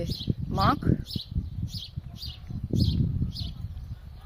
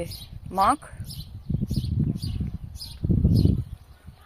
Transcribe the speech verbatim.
Мак.